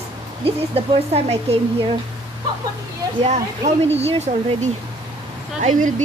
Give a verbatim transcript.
This is the first time I came here. How many years? Yeah, already? How many years already? I will be